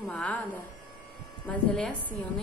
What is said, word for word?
mas ele é assim, ó, nem